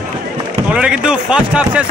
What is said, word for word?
already কিন্তু first half শেষ